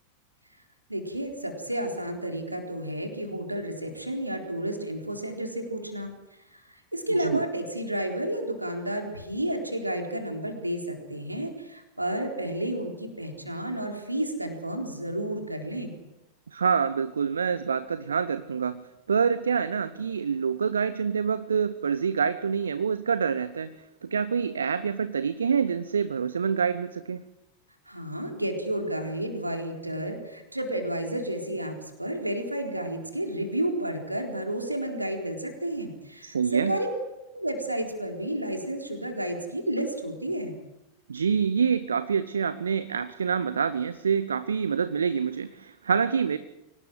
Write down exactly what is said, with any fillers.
देखिए, सबसे आसान तरीका तो है कि होटल रिसेप्शन या टूरिस्ट इन्फो सेंटर से पूछना। इसके जी। अलावा टैक्सी ड्राइवर या दुकानदार भी अच्छे गाइड का नंबर दे सकते हैं, पर पहले उनकी पहचान और फीस कंफर्म ज़रूर कर लें। हाँ, बिल्कुल, मैं इस बात का ध्यान रखूँगा। पर क्या है ना कि लोकल गाइड चुनते वक़्त फर्ज़ी गाइड तो नहीं है वो, इसका डर रहता है। तो क्या कोई ऐप या फिर तरीके हैं जिनसे भरोसेमंद गाइड मिल सके? हाँ, get your guide, Wilder, trip adviser जैसी ऐप्स पर वेरीफाइड गाइड से रिव्यू पढ़कर भरोसेमंद गाइड मिल सकते हैं। सही है। सरकारी वेबसाइट्स पर भी लाइसेंस शुदा गाइड्स की लिस्ट होती है। जी, ये काफ़ी अच्छे आपने ऐप्स के नाम बता दिए हैं, इससे काफ़ी मदद मिलेगी मुझे। हालाँकि मेरे